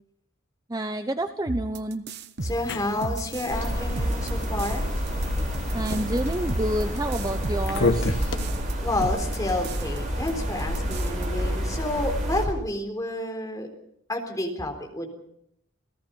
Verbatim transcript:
Hi, good afternoon. So, how's your afternoon so far? I'm doing good. How about yours? Good. Well, still great. Thanks for asking anyway. So, by the way, where our today topic would